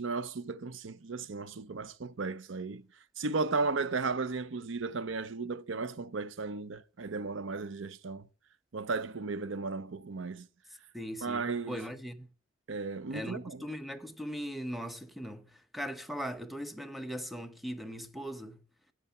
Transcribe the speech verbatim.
não é um açúcar tão simples assim, é um açúcar mais complexo. Aí, se botar uma beterrabazinha cozida também ajuda, porque é mais complexo ainda, aí demora mais a digestão. Vontade de comer vai demorar um pouco mais. Sim, sim. Pô, Mas imagina. é É, muito não é legal. costume, não é costume nosso aqui, não. Cara, te falar, eu tô recebendo uma ligação aqui da minha esposa.